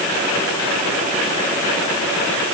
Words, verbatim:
(no speech)